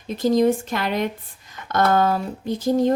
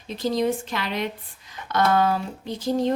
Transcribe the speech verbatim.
You can use carrots. Um, you can use